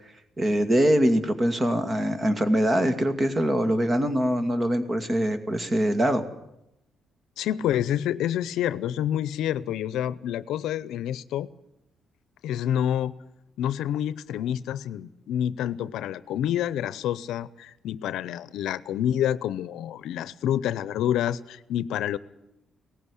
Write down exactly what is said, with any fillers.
eh, débil y propenso a, a enfermedades. Creo que eso lo- los veganos no, no lo ven por ese, por ese lado. Sí, pues eso, eso es cierto, eso es muy cierto. Y o sea, la cosa es- en esto es no, no ser muy extremistas en- ni tanto para la comida grasosa, ni para la, la comida como las frutas, las verduras, ni para los